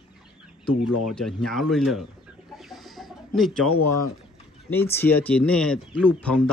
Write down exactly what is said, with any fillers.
tù lò cho nhá luôn lờ nè cháu à nè chia chỉ nè lúc phong